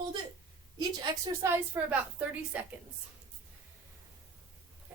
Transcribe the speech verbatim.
Hold it each exercise for about thirty seconds.